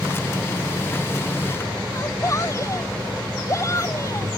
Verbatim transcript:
(no speech)